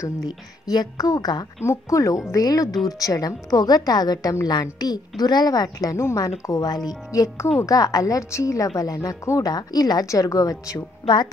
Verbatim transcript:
వస్తుంది. ఎక్కువగా ముక్కులో వేళ్లు దూర్చడం, పొగ తాగటం లాంటి దురలవాట్లను మానుకోవాలి. ఎక్కువగా అలర్జీల వలన కూడా ఇలా జరగవచ్చు.